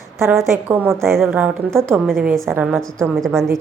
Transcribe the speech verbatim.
తర్వాత ఎక్కువ మొత్తాయిదులు రావడంతో తొమ్మిది వేశాను అనమాట. తొమ్మిది మంది